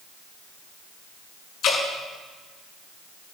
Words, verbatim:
(no speech)